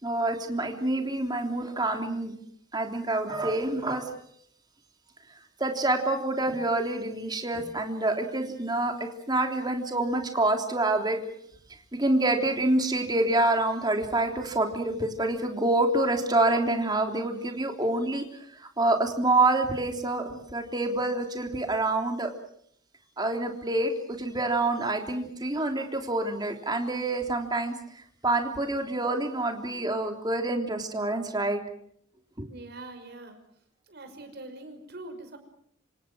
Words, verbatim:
Oh, it's my, it may be my mood calming, I think I would say, because such type of food are really delicious, and uh, it is no, it's not even so much cost to have it. We can get it in street area around thirty-five to forty rupees, but if you go to restaurant and have, they would give you only uh, a small place of a table which will be around uh, in a plate which will be around I think three hundred to four hundred, and they sometimes pani puri would really not be uh, good in restaurants, right? Yeah, yeah. As you're telling, true. It is